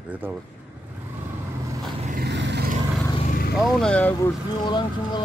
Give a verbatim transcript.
내다. 아우나 야, 뭐 중요랑 친구랑.